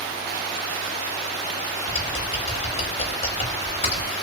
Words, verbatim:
(no speech)